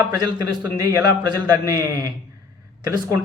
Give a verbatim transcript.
ప్రజలు తెలుస్తుంది, ఎలా ప్రజలు దాన్ని తెలుసుకుంటారు?